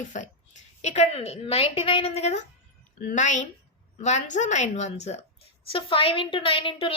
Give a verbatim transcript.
Five. ఇక్కడ ninety nine ఉంది కదా, nine ones nine ones. So five into nine into